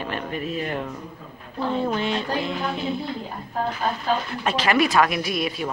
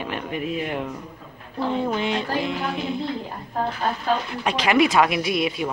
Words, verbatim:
video. Oh, I thought you were talking to me. I thought I felt important. I can be talking to you if you want.